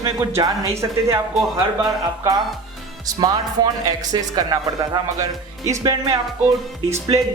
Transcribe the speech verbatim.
में कुछ जान नहीं सकते थे, आपको हर बार आपका स्मार्टफोन एक्सेस करना पड़ता था। मगर इस बैंड में आपको डिस्प्ले